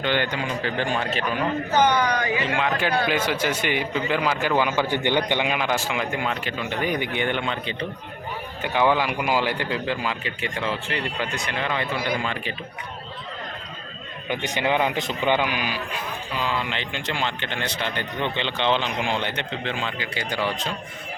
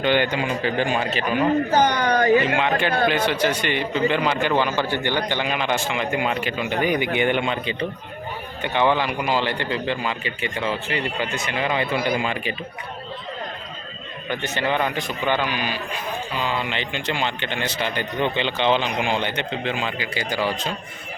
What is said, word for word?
ఈరోజు అయితే మనం పెబ్బేరు మార్కెట్లో ఉన్నాం. ఈ మార్కెట్ ప్లేస్ వచ్చేసి పెబ్బేరు మార్కెట్ వనపర్తి జిల్లా తెలంగాణ రాష్ట్రంలో అయితే మార్కెట్ ఉంటుంది. ఇది గేదెల మార్కెట్. అయితే కావాలనుకున్న వాళ్ళు అయితే పెబ్బేరు మార్కెట్కి అయితే రావచ్చు. ఇది ప్రతి శనివారం అయితే ఉంటుంది మార్కెట్. ప్రతి శనివారం అంటే శుక్రవారం నైట్ నుంచే మార్కెట్ అనేది స్టార్ట్ అవుతుంది. ఒకవేళ కావాలనుకున్న వాళ్ళు అయితే పెబ్బేరు మార్కెట్కి అయితే రావచ్చు.